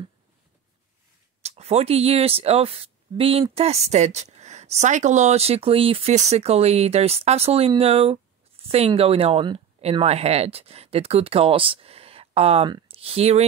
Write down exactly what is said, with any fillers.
forty years of being tested psychologically, physically. There's absolutely no thing going on in my head that could cause um, hearing